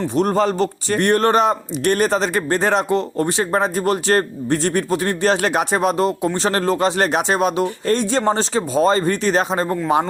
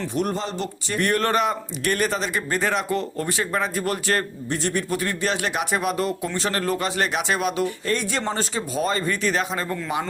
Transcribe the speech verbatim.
ভুলভাল বকছে। বিএলওরা গেলে তাদেরকে বেঁধে রাখো। অভিষেক ব্যানার্জি বলছে বিজেপির প্রতিনিধি আসলে গাছে বাঁধো, কমিশনের লোক আসলে গাছে বাঁধো। এই যে মানুষকে ভয় ভীতি দেখানো এবং মানুষ